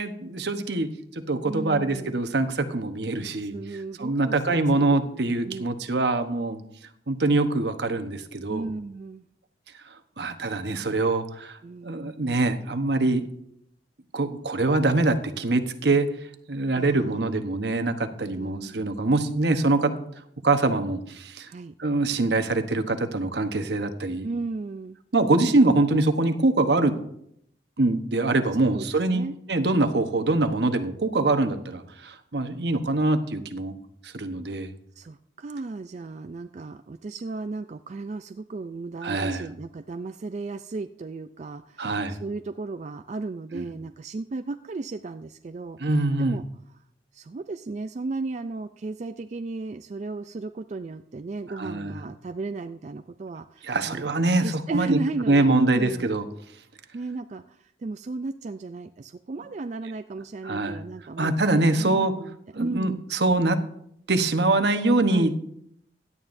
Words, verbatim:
正直ちょっと言葉あれですけど、うさんくさくも見えるし、うん、そんな僕も高いもそうです。のっていう気持ちはもう本当によくわかるんですけうんうど、んまあ、ただね、それを、うん。うね、あんまり、ここれはダメだって決めつけられるものでもね、なかったりもするのが、もしね、そのかお母様も、はい。うん、信頼されてる方との関係性だったうり、ん。まあ、ご自身が本当にそこに効果があるんであれば、もうそうそれにですね。ね、どんな方法、どんなものでも効果があるんだったら、まあ、いいのかなっていう気もするので、そっか、じゃあ、なんか、私はなんかお金がすごく無駄だし、なんか騙されやすいというか、はい。そういうところがあるので、うん。なんか心配ばっかりしてたんですけど、うんうでも、ん。そうですね、そんなにあの経済的にそれをすることによってね、ご飯が食べれないみたいなことは、いや、それはね、決してそこまでいくとね、ないので、問題ですうん。けど、ね、なんか、でもそうなっちゃうんじゃない、そこまではならないかもしれないけど、はい。なんかもまあ、ったいただね、ないなとそう、思って。ううん、ん。そうなってしまわないように